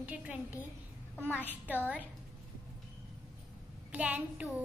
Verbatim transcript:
twenty twenty master plan two